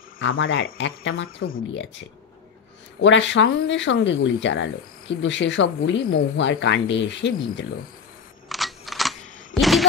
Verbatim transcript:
আমার আর একটা মাত্র গুলি আছে। ওরা সঙ্গে সঙ্গে গুলি চালালো, কিন্তু সেসব গুলি মহুয়ার কাণ্ডে এসে বিঁধল।